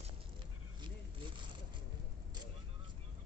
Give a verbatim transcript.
ini